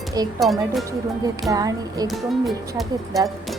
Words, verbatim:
एक टोमॅटो चिरून घेतला आणि एक दोन मिरच्या घेतल्यात